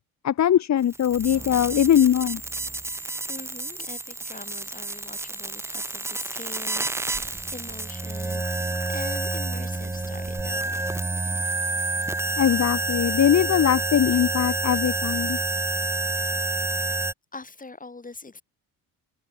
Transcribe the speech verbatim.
Attention to detail even more. Mm-hmm. Epic dramas are rewatchable because of the scale, emotion, and immersive storytelling. Exactly. They leave a lasting impact every time. After all this